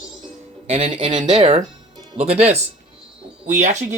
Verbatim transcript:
And in, and in there, look at this. We actually get